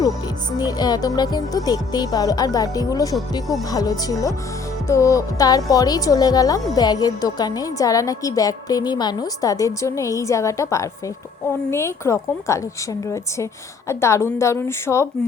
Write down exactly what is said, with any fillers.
Rupees. তোমরা কিন্তু দেখতেই পারো। আর বাটিগুলো সত্যি খুব ভালো ছিল। তো তারপরেই চলে গেলাম ব্যাগের দোকানে। যারা নাকি ব্যাগ প্রেমী মানুষ তাদের জন্য এই জায়গাটা পারফেক্ট। অনেক রকম কালেকশন রয়েছে আর দারুণ দারুণ সব